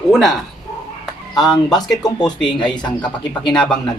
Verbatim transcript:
Una, ang basket composting ay isang kapaki-pakinabang na